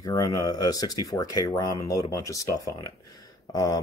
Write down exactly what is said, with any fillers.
You can run a, a sixty-four K ROM and load a bunch of stuff on it. Um,